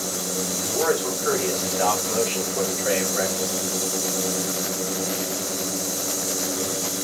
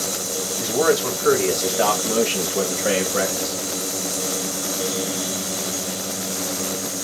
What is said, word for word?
His words were courteous as Doc motioned toward the tray of breakfast.